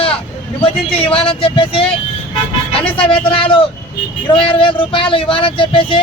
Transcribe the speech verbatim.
విభజించి ఇవ్వాలని చెప్పేసి కనీస వేతనాలు ఇరవై ఆరు వేల రూపాయలు ఇవ్వాలని చెప్పేసి